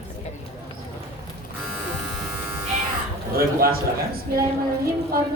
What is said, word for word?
Boleh buka silakan. Bismillahirrahmanirrahim.